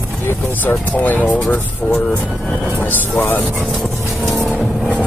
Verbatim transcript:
Vehicles are pulling over for my squad.